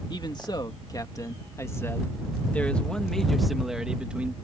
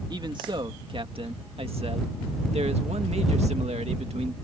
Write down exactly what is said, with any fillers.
Even so, Captain, I said, there is one major similarity between